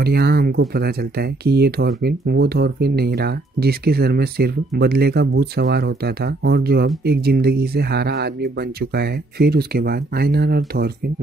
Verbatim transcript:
और यहाँ हमको पता चलता है कि ये थॉरफिन वो थॉरफिन नहीं रहा जिसके सर में सिर्फ बदले का भूत सवार होता था और जो अब एक जिंदगी से हारा आदमी बन चुका है। फिर उसके बाद आयनार और थॉरफिन